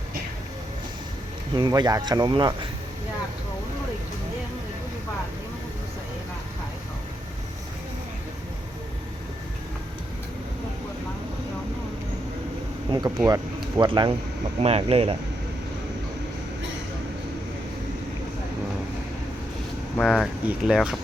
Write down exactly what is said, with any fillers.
ว่าอยากขนมเนาะอยากเขาเลยกินเองเลยปัจจุบันนี้มันดูใส่ละขายเขาปวดหลังปวดย้อมผมก็ปวดปวดหลังมากๆเลยล่ะมาอีกแล้วครับ